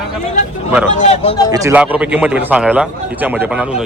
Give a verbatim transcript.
बरोबर. हिची लाख रुपये किंमत भेट सांगायला. हिच्यामध्ये पण अजून